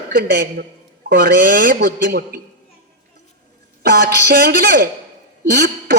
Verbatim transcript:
ഉണ്ടായിരുന്നു, കൊറേ ബുദ്ധിമുട്ടി. പക്ഷേങ്കില് ഈ